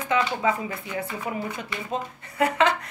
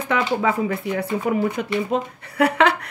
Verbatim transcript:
estaba bajo investigación por mucho tiempo.